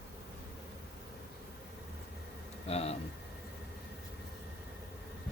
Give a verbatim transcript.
Um,